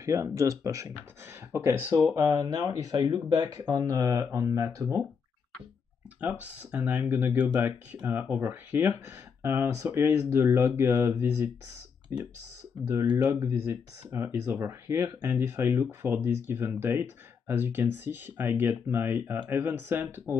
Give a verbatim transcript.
here, just pushing it. Okay, so uh, now if I look back on uh, on Matomo, oops, and I'm gonna go back uh, over here. Uh, so here is the log uh, visit. Yes, the log visit uh, is over here, and if I look for this given date, as you can see, I get my uh, event sent